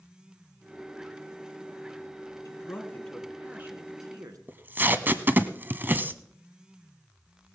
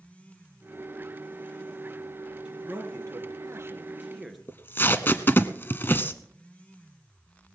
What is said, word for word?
Broke into a passion of tears.